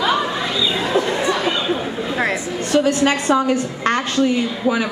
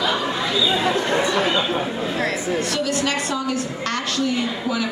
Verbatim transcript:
All right. So this next song is actually one of